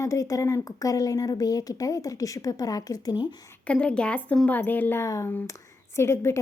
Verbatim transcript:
ಆದರೂ ಈ ಥರ ನಾನು ಕುಕ್ಕರಲ್ಲಿ ಏನಾದ್ರು ಬೇಯಕ್ಕಿಟ್ಟಾಗ ಈ ಥರ ಟಿಶ್ಯೂ ಪೇಪರ್ ಹಾಕಿರ್ತೀನಿ. ಯಾಕಂದರೆ ಗ್ಯಾಸ್ ತುಂಬ ಅದೇ ಎಲ್ಲ ಸಿಡಿದ್ಬಿಟ್ಟು